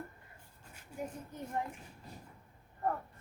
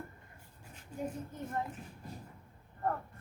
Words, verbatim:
দেখি কি হয়।